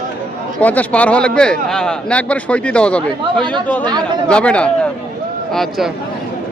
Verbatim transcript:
পঞ্চাশ পার হওয়া লাগবে না একবারে সইতে দেওয়া যাবে? যাবে না। আচ্ছা